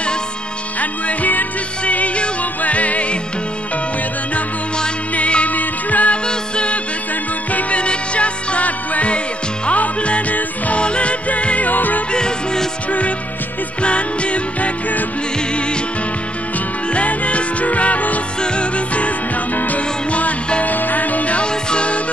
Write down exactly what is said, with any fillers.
and we're here to see you away. We're the number one name in travel service, and we're keeping it just that way. Our Blenner's holiday or a business trip is planned impeccably. Blenner's travel service is number one.